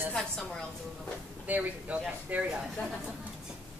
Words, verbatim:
Cut somewhere else. There we go. Okay, yeah. There we go.